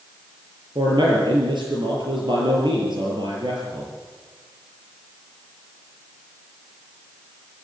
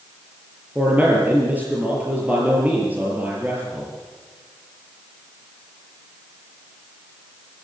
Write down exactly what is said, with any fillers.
For an American, Mister Mott was by no means autobiographical.